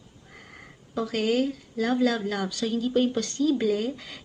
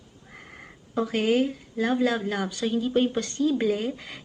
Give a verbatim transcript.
Okay? Love, love, love. So, hindi po imposible